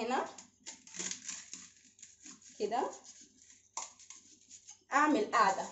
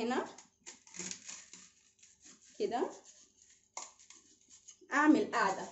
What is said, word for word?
هنا كده اعمل قاعدة